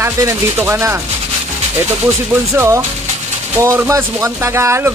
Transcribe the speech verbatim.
Ate, nandito ka na. Ito po si Bunso, oh. Four months, mukhang Tagalog.